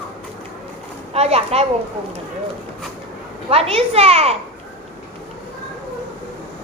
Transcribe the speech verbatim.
เราอยากได้วงกลมกันด้วย What is that